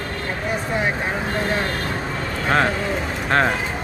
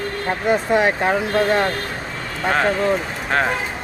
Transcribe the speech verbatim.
সাত রাস্তায় কারণ বাজার হ্যাঁ